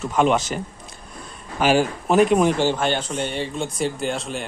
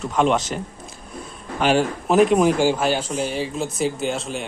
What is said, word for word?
একটু ভালো আসে। আর অনেকে মনে করে ভাই আসলে এগুলো সেট দিয়ে আসলে